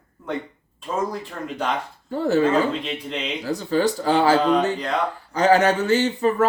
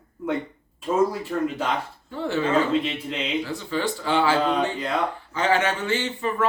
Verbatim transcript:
like, totally turned to dust. Oh, there we go. Like we did today. That's the first. Uh, I uh, believe, yeah. I, and I believe for Ron...